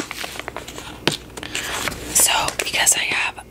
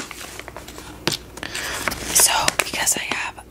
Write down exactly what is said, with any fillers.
So because I have